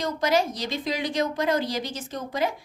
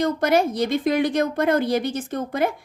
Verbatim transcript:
ऊपर है, ये भी फील्ड के ऊपर है और ये भी किसके ऊपर है,